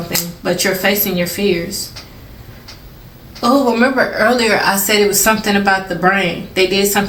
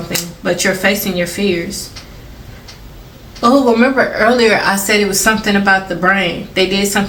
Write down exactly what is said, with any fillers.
but you're facing your fears. Oh, remember earlier I said it was something about the brain. They did something